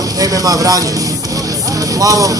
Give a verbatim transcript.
M M A Vranje. Plavom